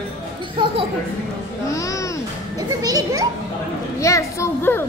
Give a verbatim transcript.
Mmm. Is it really good? Yeah, so good.